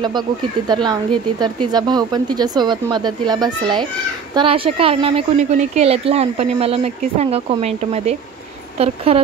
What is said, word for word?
बघू किती तर लावून घेते, तर तिचा भाऊ पण तिच्यासोबत मदतीला बसलाय. तर असे कारनामे कुणी कुणी केलेत लहानपणी मला नक्की सांगा कमेंटमध्ये. तर खरं